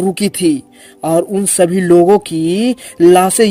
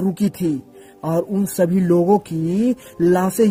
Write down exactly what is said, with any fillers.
की थी और उन सभी लोगों की लाशें